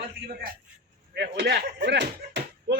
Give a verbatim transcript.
ಹೋಗ್ಲಿ